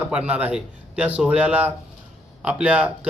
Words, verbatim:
पाडणार आहे। त्या सोहळ्याला आपल्या